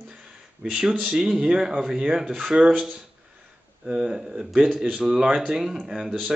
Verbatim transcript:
We should see here, over here, the first uh, bit is lighting and the second